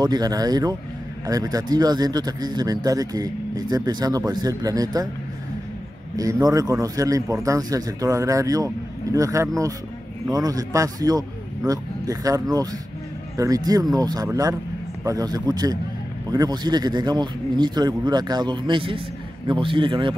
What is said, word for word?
y ganadero a la expectativa dentro de esta crisis alimentaria que está empezando a padecer el planeta, eh, no reconocer la importancia del sector agrario y no dejarnos, no darnos espacio, no dejarnos, permitirnos hablar para que nos escuche, porque no es posible que tengamos ministro de Agricultura cada dos meses, no es posible que no haya